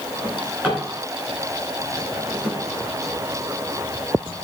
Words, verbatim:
(no speech)